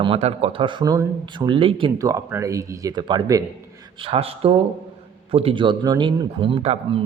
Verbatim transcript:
মাতার কথা শুনুন, শুনলেই কিন্তু আপনারা এগিয়ে যেতে পারবেন। স্বাস্থ্য প্রতি যত্ন নিন, ঘুমটা